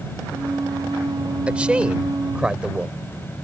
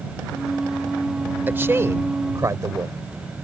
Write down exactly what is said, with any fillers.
"A chain!" cried the wolf.